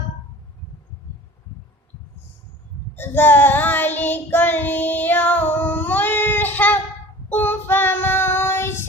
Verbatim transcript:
ذلك اليوم الحق فمن